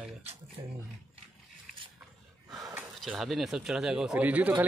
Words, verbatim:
चढ़ा देने सब चढ़ा जाएगा। तो खाली